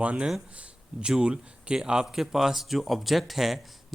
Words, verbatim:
one joule कि आपके पास जो ऑब्जेक्ट है